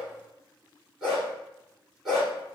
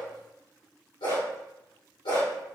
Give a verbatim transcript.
(no speech)